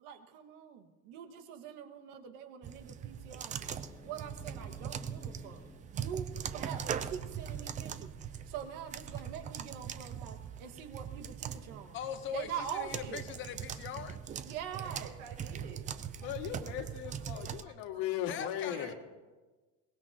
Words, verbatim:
Like, come on. You just was in the room the other day when a nigga P T R. What I said, I don't give a fuck. You have to keep sending me pictures. So now just like let me get on Clubhouse and see what people temperature on. Oh, so wait, she's sending you the pictures that they P T R? Yeah. Well, you messy as fuck. You ain't no real friend.